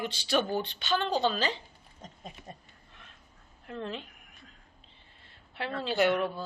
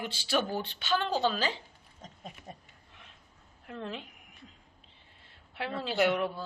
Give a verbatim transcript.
이거 진짜 뭐 파는 거 같네? 할머니? 할머니가 여러분